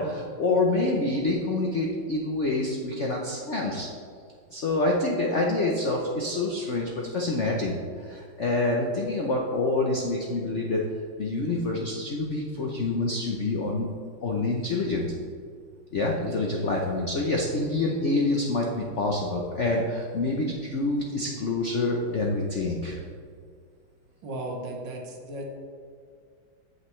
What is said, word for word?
or maybe they communicate in ways we cannot sense. So I think the idea itself is so strange but fascinating. And thinking about all this makes me believe that the universe is too big for humans to be on only intelligent. Yeah, intelligent life. I mean, so yes, Indian aliens might be possible, and maybe the truth is closer than we think. Wow, that that's that